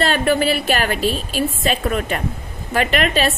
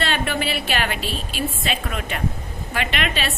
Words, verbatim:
The abdominal cavity in scrotum. What are test